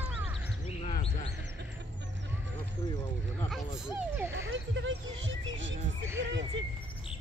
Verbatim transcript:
Не надо. Раскрыла уже, на, положи. Давайте, давайте, ищите, ищите, собирайте.